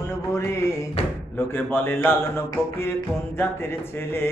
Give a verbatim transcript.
লোকে বলে লালন ফকির কোন জাতের ছেলে।